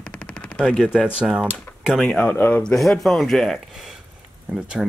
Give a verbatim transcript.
I get that sound coming out of the headphone jack. I'm going to turn